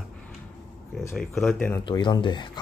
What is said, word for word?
그래서 그럴 때는 또 이런데